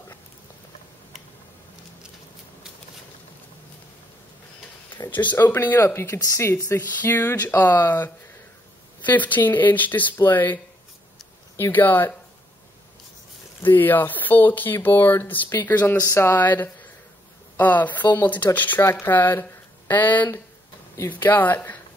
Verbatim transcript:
Okay, just opening it up, you can see it's the huge uh, fifteen inch display. You got the uh, full keyboard, the speakers on the side, uh, full multi-touch trackpad, and you've got